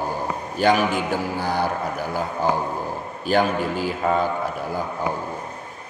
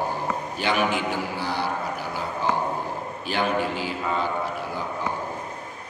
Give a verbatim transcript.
Yang didengar adalah Allah, yang dilihat adalah Allah.